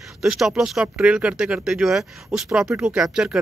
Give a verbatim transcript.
तो stop loss को आप ट्रेल करते करते जो है उस प्रॉफिट को कैप्चर कर